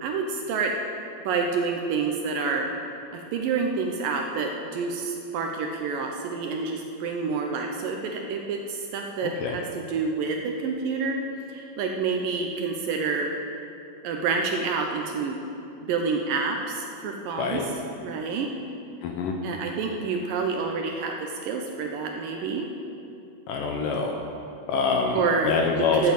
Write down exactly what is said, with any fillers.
I would start by doing things that are uh, figuring things out that do spark your curiosity and just bring more life. So if it if it's stuff that Okay. has to do with the computer, like maybe consider uh, branching out into building apps for Right. phones, right? hmm And I think you probably already have the skills for that, maybe. I don't know. Um, Or that you involves could